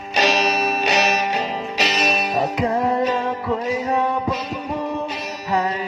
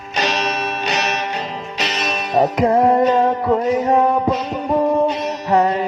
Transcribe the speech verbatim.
Akala ko'y habang buhay